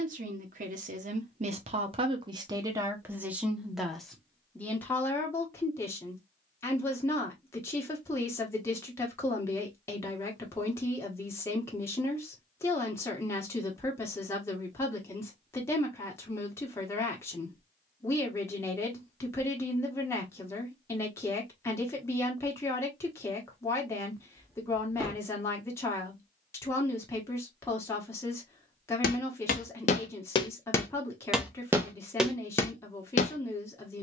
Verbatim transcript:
Answering the criticism, Miss Paul publicly stated our position thus: the intolerable conditions, and was not the Chief of Police of the District of Columbia a direct appointee of these same commissioners? Still uncertain as to the purposes of the Republicans, the Democrats were moved to further action. We originated, to put it in the vernacular, in a kick, and if it be unpatriotic to kick, why then, the grown man is unlike the child. To all newspapers, post offices, government officials, and agencies of a public character for the dissemination of official news of the